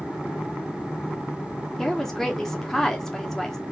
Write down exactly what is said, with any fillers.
Pierre was greatly surprised by his wife's